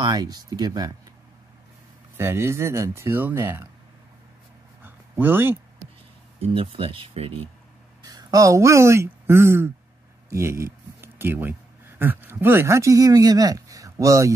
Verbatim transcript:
eyes to get back. That isn't until now. Willie? In the flesh, Freddy. Oh, Willie! Yeah, get away. Willie, how'd you even get back? Well, you